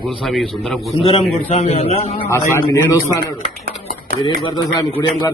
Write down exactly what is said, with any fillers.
గురుస్వామి సుందరం సుందరం గురుస్వామి వల్ల ఆ స్వామి నేను వస్తాడు. రేపు స్వామి గుడి